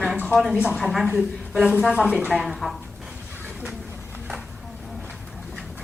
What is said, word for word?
ข้อหนึ่งที่สำคัญมากคือเวลาคุณสร้างความเปลี่ยนแปลงนะครับ